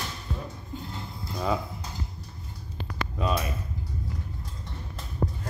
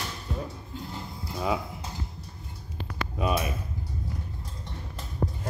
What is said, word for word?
Đó. Rồi